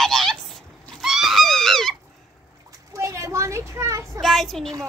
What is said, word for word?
Wait, I want to try something. Guys, we need more.